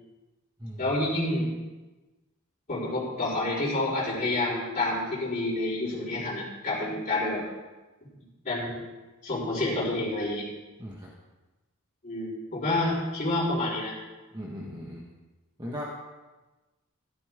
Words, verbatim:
แล้วยิ่งผลกระทบต่อเขาเนี่ยที่เขาอาจจะพยายามตามเทคโนโลยีในยุคสมัยที่ให้ทันอ่ะกลับเป็นกลายเป็นแบบดันส่งผลเสียต่อตัวเองอะไรอย่างนี้อืมครับอืมผมก็คิดว่าประมาณนี้นะอืมอืมอืมอืมมันก็